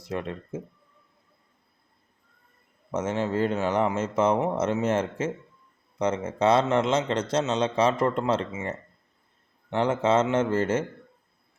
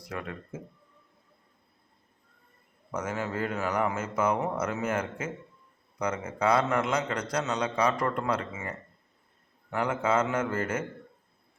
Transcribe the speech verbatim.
இருக்குது. பார்த்திங்கன்னா வீடு நல்லா அமைப்பாகவும் அருமையாக இருக்குது. பாருங்கள், கார்னர்லாம் கிடச்சா நல்லா காற்றோட்டமாக இருக்குங்க. அதனால் கார்னர் வீடு